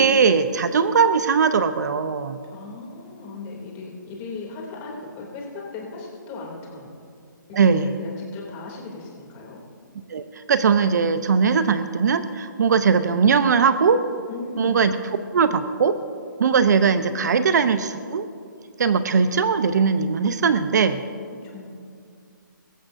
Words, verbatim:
이게 자존감이 상하더라고요. 아 네. 일이 일이 하다 하 그 어 회사 때는 하시지도 않았던 일을 네. 그냥 직접 다 하시게 됐으니까요. 네. 그러니까 저는 이제 전에 회사 다닐 때는 뭔가 제가 명령을 하고 뭔가 음. 이제 보고를 받고 뭔가 제가 인제 가이드라인을 주고 그냥 막 결정을 내리는 일만 했었는데 그쵸.